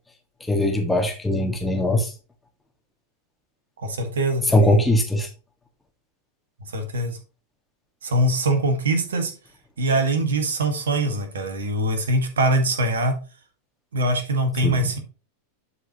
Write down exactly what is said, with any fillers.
Quem veio de baixo que nem, que nem nós, Com certeza, são conquistas. com certeza. São, são conquistas e, além disso, são sonhos, né, cara? E o- se a gente para de sonhar, eu acho que não tem mais Sim.